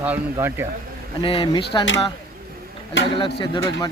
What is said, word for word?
સાલન ગાંઠિયા અને મિષ્ટાનમાં અલગ અલગ છે દરરોજ માટે